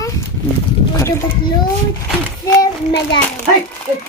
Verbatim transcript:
मुझे बतलो किससे मैं जा रहा हूँ।